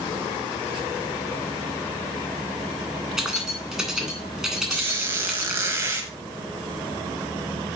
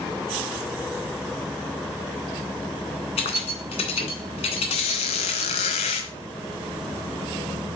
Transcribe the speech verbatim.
(no speech)